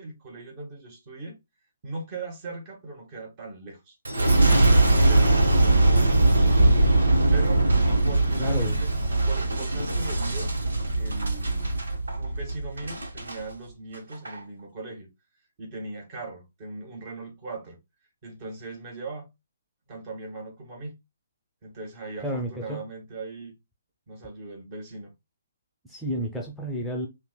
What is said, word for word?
el colegio donde yo estudié no queda cerca, pero no queda tan lejos. Pero afortunadamente, por cosas de Dios, un vecino mío tenía los nietos en el mismo colegio y tenía carro, tenía un Renault cuatro. Entonces me llevaba tanto a mi hermano como a mí. Entonces ahí Claro, en mi caso, afortunadamente ahí nos ayudó el vecino. sí, en mi caso para ir al